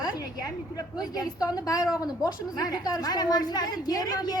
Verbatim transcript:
O'zbekistonni bayrog'ini boshimizga ko'tarishga yerib